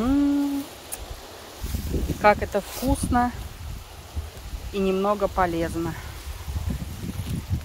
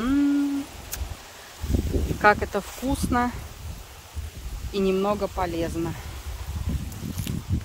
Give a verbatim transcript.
М-м-м, как это вкусно и немного полезно.